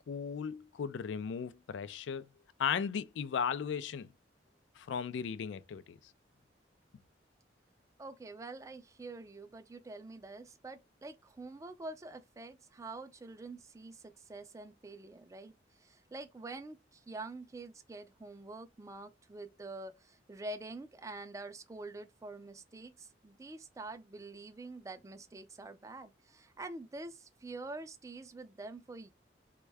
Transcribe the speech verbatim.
School could remove pressure and the evaluation from the reading activities. Okay, well, I hear you, but you tell me this. But like homework also affects how children see success and failure, right? Like when young kids get homework marked with the red ink and are scolded for mistakes, they start believing that mistakes are bad. And this fear stays with them for